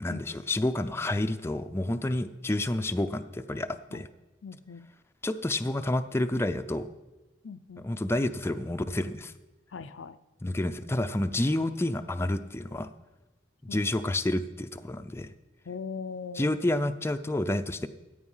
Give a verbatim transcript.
なんでしょう、脂肪肝の入りともう本当に重症の脂肪肝ってやっぱりあって、うんうん、ちょっと脂肪が溜まってるぐらいだと、うんうん、本当ダイエットすれば戻せるんです、はいはい、抜けるんですよ。ただその ジーオーティー が上がるっていうのは重症化してるっていうところなんで、 ジーオーティー 上がっちゃうとダイエットして